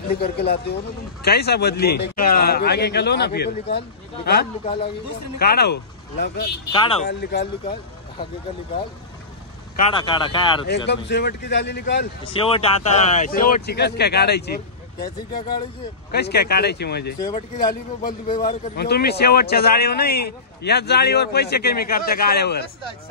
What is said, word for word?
करके लाते हो ना तुम। कैसा बदली? आगे का लो ना फिर। निकाल निकाल निकाल आगे काढ़ा हो काढ़ा हो निकाल निकाल आगे का निकाल काढा काढा काय अर्थ एकदम शेवटची झाली निकाल। शेवट आता शेवटची कस काय काढायची? कैसी काय काढायची? कस काय काढायची म्हणजे शेवटची झाली मग बंद व्यवहार कर। तुम्ही शेवटच्या जाळीवर नाही याच जाळीवर पैसे कमी करता गाड्यावर।